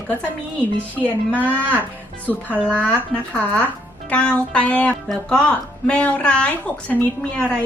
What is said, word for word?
ก็จะมีวิเชียรมาศสุภลักษณ์นะคะเก้าแต้มแล้วก็แมวร้ายหกชนิดมีอะไร